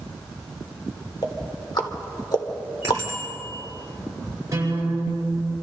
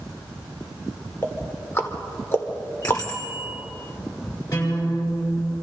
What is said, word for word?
(no speech)